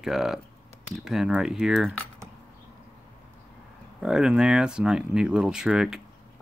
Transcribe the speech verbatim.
Got your pin right here, right in there. That's a neat, neat little trick.